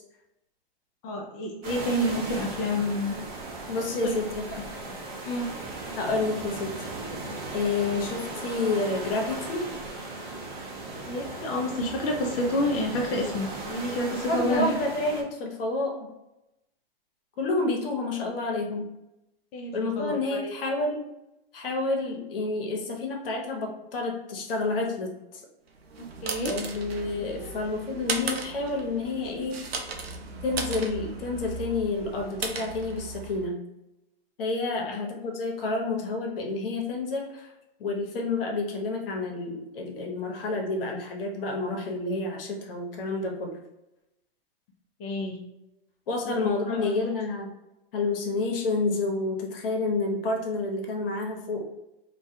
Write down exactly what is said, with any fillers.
آه، إيه إيه تاني ممكن أفلام بُصّي يا تكون ستّي، إمم. هاقول لِك يا ستّي، آآ شُفتِ Gravity؟ يمكن آه، بس مش فاكرة قصته، يعني فاكرة اسمه، قولي لي كده قصته عبارة واحدة عن إيه؟ واحدة تاهت في الفضاء، كلّهم بيتوهوا ما شاء الله عليهم، تاهت في والمفروض الفضاء إن هي وبعدين؟ تحاول تحاول يعني السفينة بتاعتها بطّلت تشتغل، عطلت. أوكي. ال فالمفروض إن هي تحاول إن هي إيه، تنزل تنزل تاني الأرض، ترجع تاني بالسفينة، فهي هتاخد زي قرار متهور بإن هي تنزل، والفيلم بقى بيكلّمِك عن ال ال المرحلة دي بقى، الحاجات بقى المراحل اللي هي عاشتها والكلام ده كلّه. أوكي. وصل حلو الموضوع إن ييجي لها hallucinations وتتخيل إن الpartner اللي كان معاها فوق